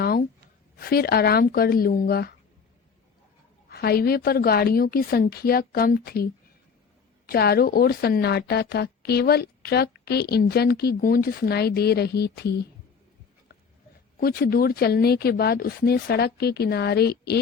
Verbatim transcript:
आऊं फिर आराम कर लूंगा। हाईवे पर गाड़ियों की संख्या कम थी। चारों ओर सन्नाटा था, केवल ट्रक के इंजन की गूंज सुनाई दे रही थी। कुछ दूर चलने के बाद उसने सड़क के किनारे एक